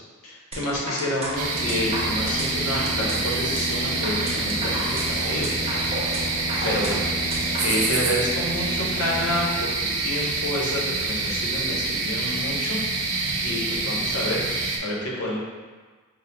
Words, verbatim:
¿Qué más quisiera uno que conociendo una hipótesis y una pregunta? Pero eh, te agradezco mucho, Carla, por tu tiempo, esas recomendaciones me sirvieron mucho y pues vamos a ver, a ver qué podemos.